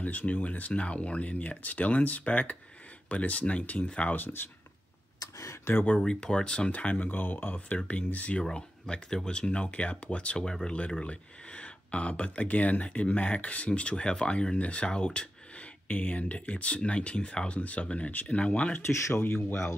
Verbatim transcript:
It's new and it's not worn in yet. Still in spec, but it's nineteen thousands. There were reports some time ago of there being zero, like there was no gap whatsoever, literally. Uh, but again, it, Mac seems to have ironed this out, and it's nineteen thousandths of an inch. And I wanted to show you well